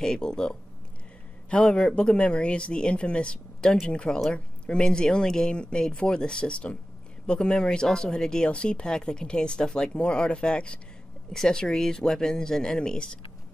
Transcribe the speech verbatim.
table, though. However, Book of Memories, the infamous dungeon crawler, remains the only game made for this system. Book of Memories also had a D L C pack that contained stuff like more artifacts, accessories, weapons, and enemies.